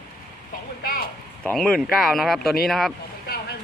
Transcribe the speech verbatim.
สองหมื่นเก้า สองหมื่นเก้านะครับตัวนี้นะครับ